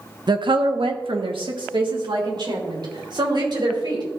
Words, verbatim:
The color went from their six faces like enchantment. Some leaped to their feet.